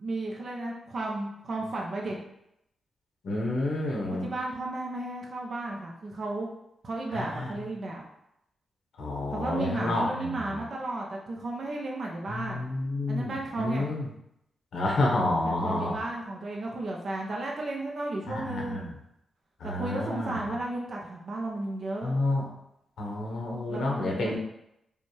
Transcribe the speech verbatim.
มีเขาเรียกนะความความฝันวัยเด็กอืมที่บ้านพ่อแม่ไม่ให้เข้าบ้านค่ะคือเขาเขาอีกแบอ่บอะเขาเลี้ยงอีกแบบอ๋อเขาก็มีหมาเลี้ยงข้างนอกเขาก็มีหมามาตลอดแต่คือเขาไม่ให้เลี้ยงหมาในบ้านอันนั้นบ้านเขาอืไงมอ๋อแต่พอมีบ้านของตัวเองก็คุยกับแฟนตอนแรกก็เลี้ยงข้างนอกอยู่ช่อ่าวงนึงอ่แต่คุยแล้วสงาสารเวลายุงกัดค่ะบ้านเรามันยุงเยอะอ๋ออ๋อแล้วเนาะเดี๋ยวเป็น